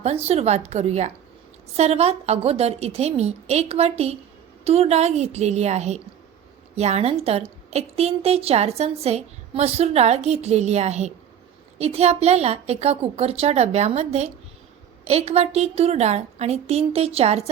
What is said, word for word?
आपण सुरुवात करूया। सर्वात अगोदर इथे मी एक वाटी तूर डाळ घेतलेली आहे। यानंतर एक तीन ते चार चमचे मसूर डाळ घेतलेली आहे। इथे आपल्याला एका कुकरच्या डब्यामध्ये एक वाटी तूर डाळ आणि तीन ते चार